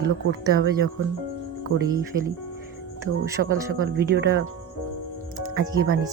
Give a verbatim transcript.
এগুলো করতে হবে যখন করেই ফেলি। তো সকাল সকাল ভিডিওটা আজকে বানিয়েছি।